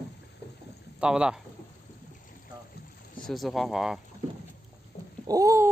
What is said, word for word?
大不大？大，湿湿滑滑。哦。